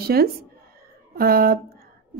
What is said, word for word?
Uh,